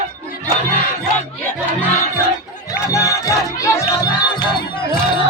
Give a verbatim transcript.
Jai Jagannath, Jai Jagannath, Jai Jagannath.